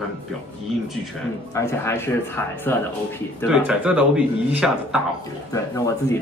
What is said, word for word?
表一应俱全，嗯，而且还是彩色的 O P， 对吧？对，彩色的 O P 一下子大火。对，那我自己